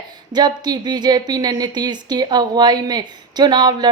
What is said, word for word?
जबकि बीजेपी ने नीतीश की अगुवाई में चुनाव लड़